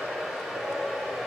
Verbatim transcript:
(no speech)